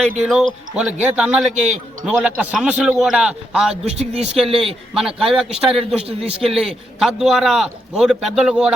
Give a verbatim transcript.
సొసైటీలో వాళ్ళ గీత అన్నలకి వాళ్ళ యొక్క సమస్యలు కూడా ఆ దృష్టికి తీసుకెళ్ళి మన కైవా కృష్ణారెడ్డి దృష్టికి తీసుకెళ్ళి తద్వారా గౌడు పెద్దలు కూడా